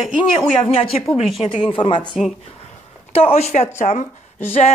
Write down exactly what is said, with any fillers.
i nie ujawniacie publicznie tych informacji, to oświadczam, że